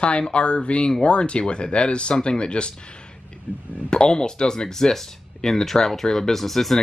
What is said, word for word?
lifetime RVing warranty with it. That is something that just almost doesn't exist in the travel trailer business. It's an